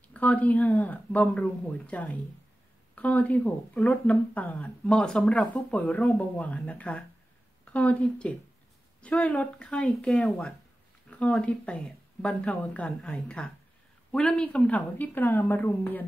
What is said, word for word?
ข้อที่ห้าบำรุงหัวใจข้อที่หกลดน้ำตาลเหมาะสำหรับผู้ป่วยโรคเบาหวานนะคะข้อที่เจ็ดช่วยลดไข้แก้หวัดข้อที่แปดบรรเทาอาการไอค่ะอุ้ยแล้วมีคำถามว่าพี่ปลามารุมเมีย